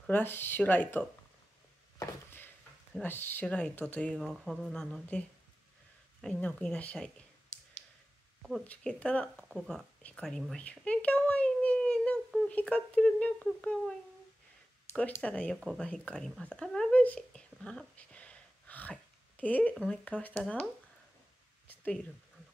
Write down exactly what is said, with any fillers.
フラッシュライトフラッシュライトというほどなので、はい、直くんいらっしゃい。こうつけたらここが光りましょう。え、かわいいね。直くん光ってる。直くんかわいい。こうしたら横が光ります。あ、まぶしい。まぶしい。はい。で、もう一回押したらちょっと緩くなるの